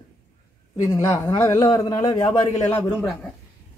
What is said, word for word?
புரியுதுங்களா? அதனால் வெளில வரதுனால வியாபாரிகள் எல்லாம் விரும்புகிறாங்க.